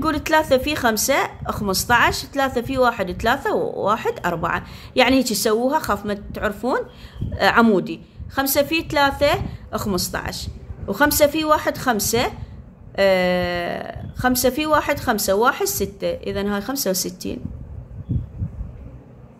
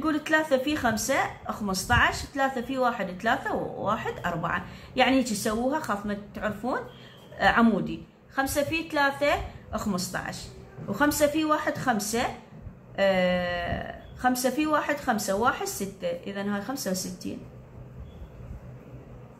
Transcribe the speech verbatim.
يقول ثلاثة في خمسة خمسة عشر، ثلاثة في واحد ثلاثة وواحد أربعة. يعني هيك يسووها، خاف ما تعرفون عمودي. خمسة في ثلاثة خمسة عشر، وخمسة في واحد خمسة، آه خمسة في واحد خمسة، واحد ستة، إذا هاي خمسة وستين.